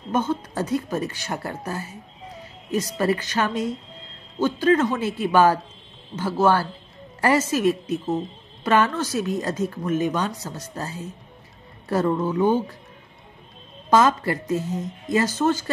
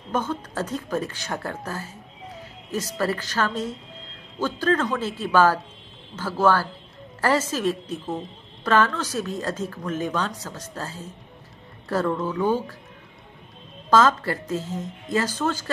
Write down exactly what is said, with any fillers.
बहुत अधिक परीक्षा करता है। इस परीक्षा में उत्तीर्ण होने के बाद भगवान ऐसे व्यक्ति को प्राणों से भी अधिक मूल्यवान समझता है। करोड़ों लोग पाप करते हैं, यह सोचकर